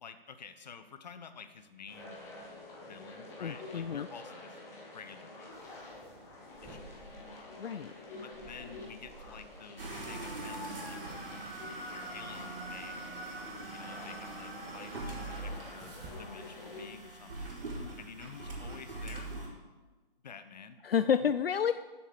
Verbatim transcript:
Like, okay, so if we're talking about, like, his main villain, Mm, right? Like, mhm. they're also just regular people, essentially. Right. But then we get to, like, those big events, like, where aliens may, you know, they have to fight these different dimensional beings or something. And you know who's always there? Batman. Really?